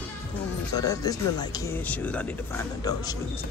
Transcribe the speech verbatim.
Um, so that this look like kid shoes. I need to find adult shoes.